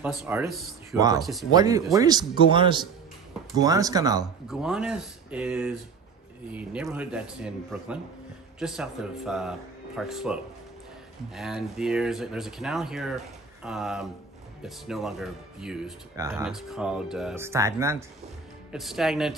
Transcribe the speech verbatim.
plus artists who wow. are participating. What, you, what is Gowanus, Gowanus Canal? Gowanus is the neighborhood that's in Brooklyn, just south of uh, Park Slope. And there's a, there's a canal here um, that's no longer used, uh-huh. and it's called... Uh, stagnant? It's stagnant.